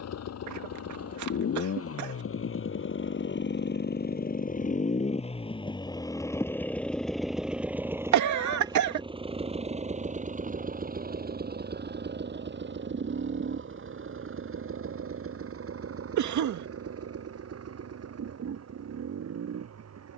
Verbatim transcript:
(no speech)